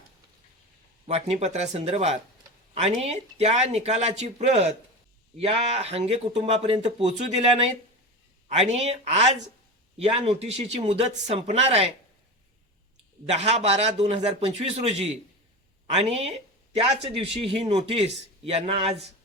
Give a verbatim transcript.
वाटणीपत्रासंदर्भात आणि त्या निकालाची प्रत या हांगे कुटुंबापर्यंत पोहोचू दिल्या नाहीत आणि आज या नोटिशीची मुदत संपणार आहे दहा बारा दोन हजार पंचवीस रोजी आणि त्याच दिवशी ही नोटीस यांना आज